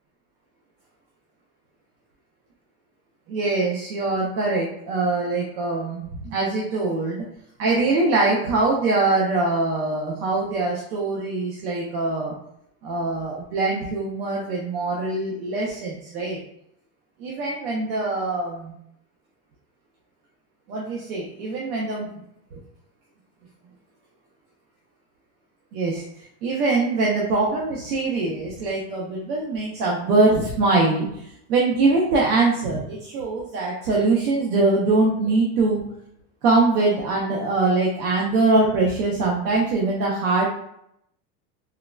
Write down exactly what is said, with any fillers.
Yes, you're correct. Uh, like um, as you told, I really like how their uh, how their stories like uh, uh, blend humor with moral lessons, right? Even when the what we say, even when the yes, even when the problem is serious, like a Birbal makes Akbar smile when giving the answer. It shows that solutions do, don't need to come with and uh, like anger or pressure. Sometimes even the hard